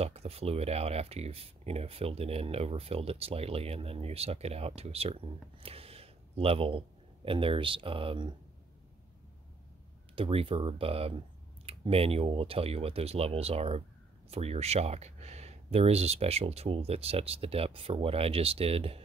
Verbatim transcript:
suck the fluid out after you've, you know, filled it in, overfilled it slightly, and then you suck it out to a certain level. And there's um, the Reverb um, manual will tell you what those levels are for your shock. There is a special tool that sets the depth for what I just did.